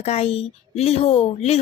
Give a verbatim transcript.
काही लिहो लिहो